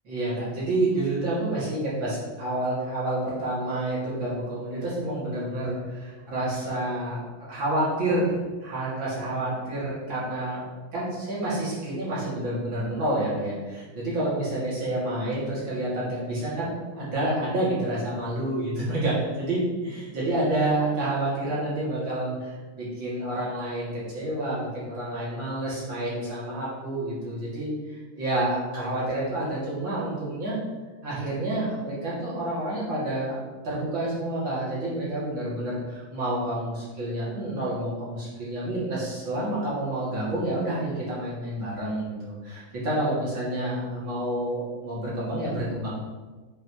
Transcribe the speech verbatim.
Iya, Kak. Jadi dulu tuh aku masih ingat pas awal awal pertama itu gabung komunitas emang bener-bener rasa khawatir ha rasa khawatir karena kan saya masih skill-nya masih bener-bener nol ya, Kak, ya. Jadi kalau misalnya saya main terus kelihatan nggak bisa kan ada ada gitu rasa malu gitu, Kak. Jadi jadi ada kekhawatiran nanti bakal bikin orang lain kecewa, bikin orang lain males main sama aku gitu. Jadi ya, kekhawatiran itu ada, cuma untungnya akhirnya mereka tuh orang-orangnya pada terbuka semua, Kak. Jadi mereka benar-benar mau kamu skill-nya nol, mau kamu skill-nya minus, selama kamu mau gabung, ya udah ayo kita main-main bareng gitu. Kita kalau misalnya, eee, mau mau berkembang, ya berkembang